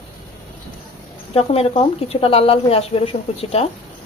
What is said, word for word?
যখন এরকম কিছুটা লাল লাল হয়ে আসবে রসুন কুচিটা,